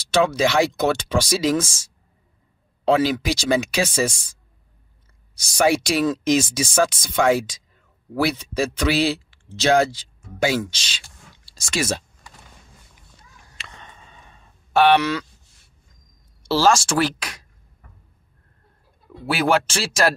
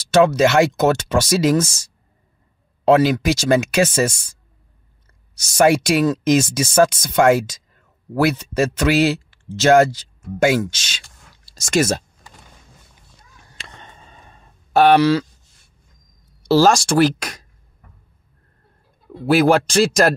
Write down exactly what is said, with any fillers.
stop the High Court proceedings on impeachment cases, citing is dissatisfied with the three-judge bench. Skiza. Um, last week, we were treated